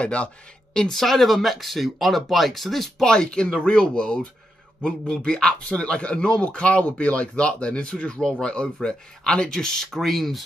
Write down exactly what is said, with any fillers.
inside of a mech suit on a bike. So this bike in the real world will, will be absolute, like a normal car would be like that then. This will just roll right over it. And it just screams